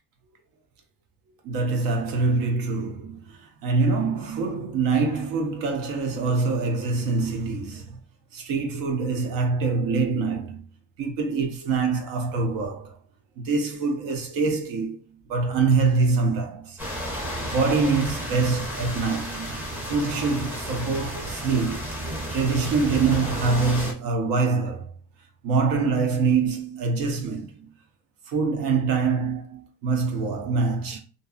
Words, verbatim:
That is absolutely true. And you know, food night food culture is also exists in cities. Street food is active late night. People eat snacks after work. This food is tasty but unhealthy sometimes. Body needs rest at night. Food should support sleep. Traditional dinner habits are wiser. Modern life needs adjustment. Food and time must wa- match.